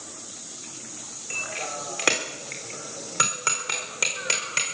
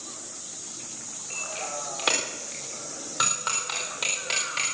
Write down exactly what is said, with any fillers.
(no speech)